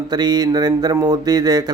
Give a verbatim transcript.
ਮੰਤਰੀ ਨਰਿੰਦਰ ਮੋਦੀ ਦੇ